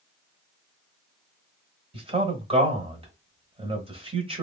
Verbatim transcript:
He thought of God and of the future